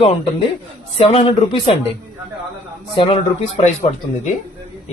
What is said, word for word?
ఉంటుంది seven hundred rupees అండి. Seven hundred rupees price పడుతుంది ఇది.